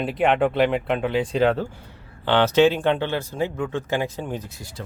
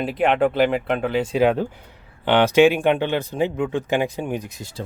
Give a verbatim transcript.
బండికి auto climate control AC రాదు, steering controllers ఉన్నాయి, బ్లూటూత్ కనెక్షన్, మ్యూజిక్ సిస్టమ్.